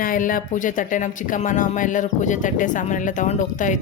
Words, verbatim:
ಎಲ್ಲ ಪೂಜೆ ತಟ್ಟೆ ನಮ್ಮ ಚಿಕ್ಕಮ್ಮ ನಮ್ಮ ಅಮ್ಮ ಎಲ್ಲರೂ ಪೂಜೆ ತಟ್ಟೆ ಸಾಮಾನೆಲ್ಲ ತೊಗೊಂಡು ಹೋಗ್ತಾ ಇದ್ರು.